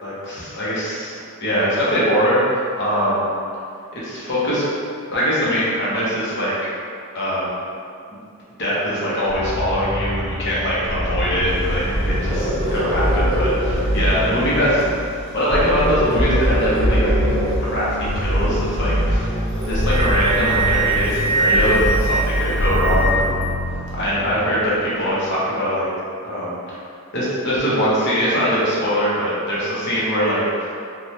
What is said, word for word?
But I guess yeah, it's definitely horror. Um, it's focused. I guess the main premise is like um, death is like always following you, and you can't like avoid it. Like it just it'll happen. But yeah, the movie has. What I like about those movies, they have like really like crafty kills. It's like just like a random like everyday scenario, and something could go wrong. And I've heard that people always talk about like um, this. This is one scene. It's not really a spoiler, but there's a scene where like